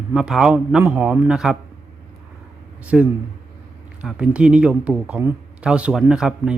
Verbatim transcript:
มะพร้าวน้ำหอมนะครับซึ่งเป็นที่นิยมปลูกของชาวสวนนะครับใน